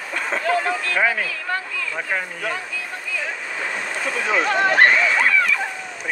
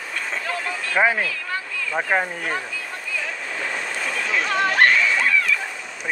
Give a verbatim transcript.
Камень. На камень едем. Что ты делаешь?